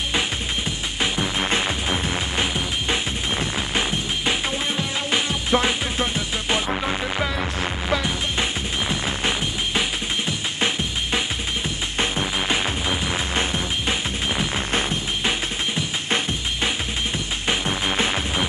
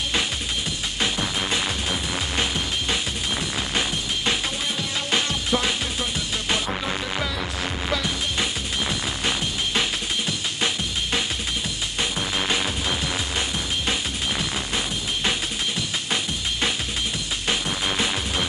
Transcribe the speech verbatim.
Time to turn the table on the bench, bench.